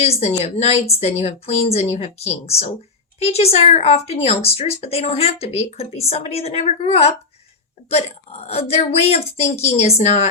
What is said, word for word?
then you have knights, then you have queens, and you have kings. So pages are often youngsters, but they don't have to be. It could be somebody that never grew up. But uh, their way of thinking is not